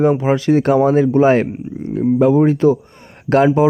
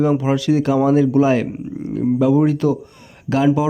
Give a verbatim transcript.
এবং ফরাসি কামানের গোলায় ব্যবহৃত গান পাউডার